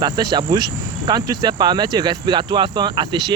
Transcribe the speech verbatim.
ça sèche la bouche. Quand tous ces paramètres respiratoires sont asséchés,